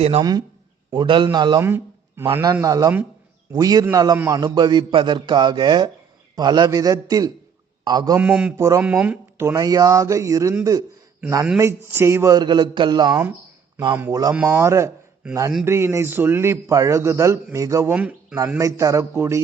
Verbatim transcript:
தினம் உடல் நலம், மனநலம், உயிர் நலம் அனுபவிப்பதற்காக பலவிதத்தில் அகமும் புறமும் துணையாக இருந்து நன்மை செய்பவர்களுக்கெல்லாம் நாம் உளமாற நன்றியினை சொல்லி பழகுதல் மிகவும் நன்மை தரக்கூடிய